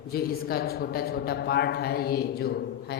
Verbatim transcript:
जो इसका छोटा छोटा पार्ट है, ये जो है